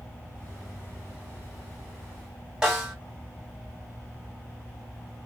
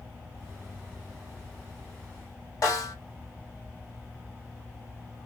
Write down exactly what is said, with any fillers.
(no speech)